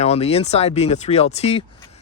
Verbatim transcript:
Now on the inside, being a three L T,